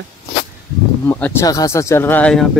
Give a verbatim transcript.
अच्छा खासा चल रहा है यहाँ पे।